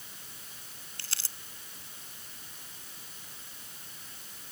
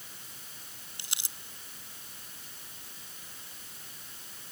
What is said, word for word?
(no speech)